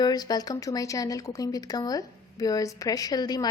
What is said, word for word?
Viewers, welcome to my channel Cooking with Kanwal. Viewers, fresh healthy